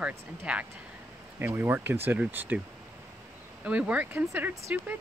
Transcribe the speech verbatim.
parts intact. And we weren't considered stupid. And we weren't considered stupid?